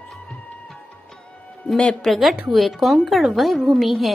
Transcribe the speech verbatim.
में प्रकट हुए कोंकण वह भूमि है